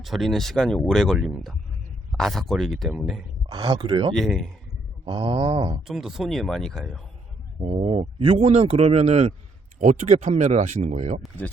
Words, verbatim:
절이는 시간이 오래 걸립니다. 아삭거리기 때문에. 아 그래요? 예. 아, 좀 더 손이 많이 가요. 오, 요거는 그러면은 어떻게 판매를 하시는 거예요? 이제